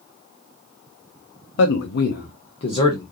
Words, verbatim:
Suddenly Weena, deserted